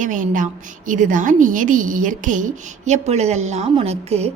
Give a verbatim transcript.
வேண்டாம். இதுதான் நியதி, இயற்கை எப்பொழுதெல்லாம் உனக்கு